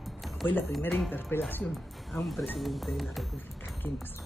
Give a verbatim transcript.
fue la primera interpelación a un presidente de la República. ¿Quién es?